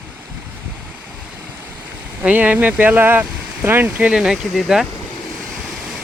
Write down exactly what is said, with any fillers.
અહીંયા અમે પહેલાં ત્રણ ઠેલી નાખી દીધા